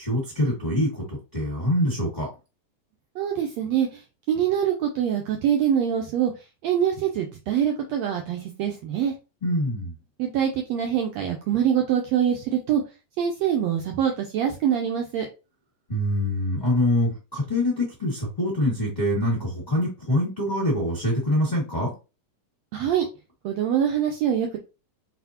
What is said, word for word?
気をつけるといいことってあるんでしょうか？そうですね。気になることや家庭での様子を遠慮せず伝えることが大切ですね。うん。具体的な変化や困りごとを共有すると、先生もサポートしやすくなります。うーん、あの、家庭でできるサポートについて何か他にポイントがあれば教えてくれませんか？はい。子供の話をよく